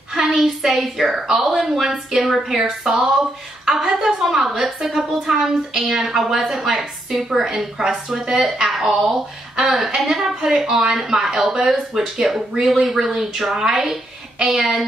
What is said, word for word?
Honey Savior all-in-one skin repair salve. I put this on my lips a couple times and I wasn't like super impressed with it at all. Um, and then I put it on my elbows, which get really, really dry. And